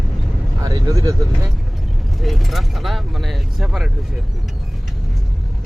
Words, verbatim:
আর এই নদীটা ধরে এই রাস্তাটা মানে সেপারেট হয়েছে আর কি।